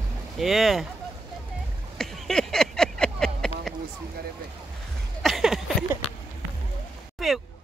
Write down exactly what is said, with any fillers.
Yeah.